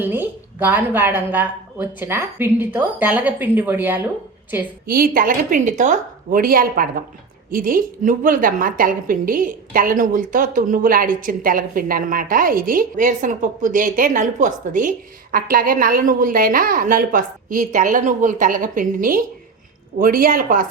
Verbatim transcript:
గానుగాడంగా వచ్చిన పిండితో తెలగపిండి వడియాలు చేసి ఈ తెలగపిండితో వడియాలు పడదాం. ఇది నువ్వులదమ్మ తెలగపిండి, తెల్ల నువ్వులతో నువ్వులు ఆడిచ్చిన తెలగపిండి అనమాట. ఇది వేరుశనగ పప్పుది అయితే నలుపు వస్తుంది, అట్లాగే నల్ల నువ్వులదైనా నలుపు వస్తుంది. ఈ తెల్ల నువ్వుల తెలగపిండిని వడియాల కోసం